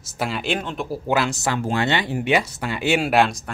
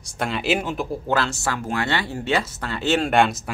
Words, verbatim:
setengah in untuk ukuran sambungannya ini dia setengah in dan setengah